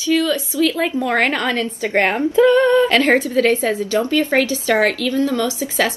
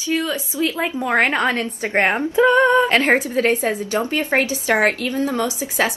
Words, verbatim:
to Sweet Like Morin on Instagram. Ta-da! And her tip of the day says, don't be afraid to start. Even the most successful